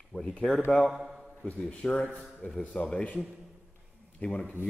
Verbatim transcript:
What he cared about was the assurance of his salvation. He wanted communion.